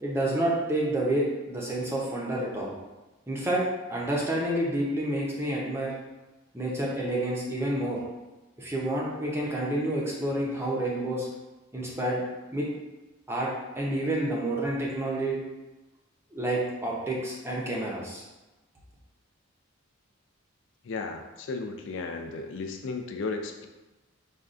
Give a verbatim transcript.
It does not take away the sense of wonder at all. In fact, understanding it deeply makes me admire nature elegance even more. If you want, we can continue exploring how rainbows inspired myth, art, and even the modern technology like optics and cameras. Yeah, absolutely. And listening to your exp-